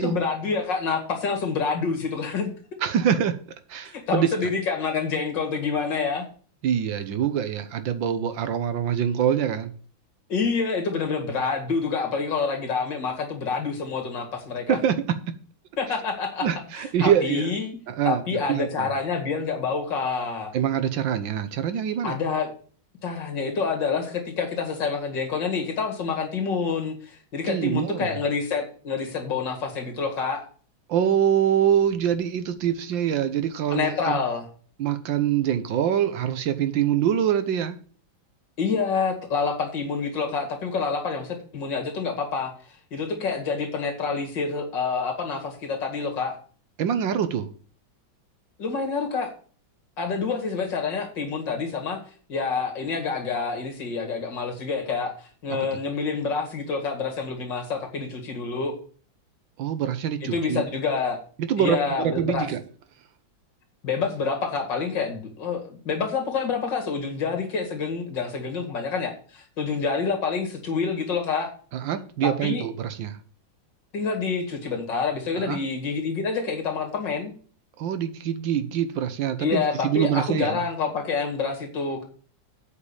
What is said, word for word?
beradu ya Kak, napasnya langsung beradu di situ kan. Tahu sendiri kan makan jengkol tuh gimana ya? Iya juga ya, ada bau-bau aroma-aroma jengkolnya kan? Iya, itu benar-benar beradu tuh Kak, apalagi kalau lagi rame makan tuh beradu semua tuh napas mereka. Iya, tapi iya. tapi uh, ada iya. caranya biar nggak bau Kak. Emang ada caranya? Caranya gimana? Ada caranya itu adalah ketika kita selesai makan jengkolnya nih, kita langsung makan timun. Jadi kan timun, timun tuh kayak ngeriset ngeriset bau nafasnya gitu loh Kak. Oh, jadi itu tipsnya ya. Jadi kalau netral makan jengkol harus siapin timun dulu berarti ya? Iya, lalapan timun gitu loh Kak. Tapi bukan lalapan ya, maksudnya timunnya aja tuh nggak apa-apa. Itu tuh kayak jadi penetralisir uh, apa nafas kita tadi loh Kak. Emang ngaruh tuh? Lumayan ngaruh Kak. Ada dua sih sebenarnya caranya, timun tadi sama ya ini agak-agak ini sih agak-agak males juga ya, kayak nge- nyemilin beras gitu loh Kak, beras yang belum dimasak tapi dicuci dulu. Oh, berasnya dicuci. Itu bisa juga. Itu berapa, ya, berapa biji Kak? Bebas berapa Kak? Paling kayak oh, bebas lah pokoknya berapa Kak? Seujung jari kayak segeng, jangan segenggam kebanyakan ya. Seujung jari lah paling secuil gitu loh Kak. Uh-huh. Diapain tuh berasnya? Tinggal dicuci bentar, habis itu kita uh-huh. digigit-gigit aja kayak kita makan permen. Oh, digigit-gigit berasnya. Tapi iya, tapi aku jarang kalau pakai yang beras itu.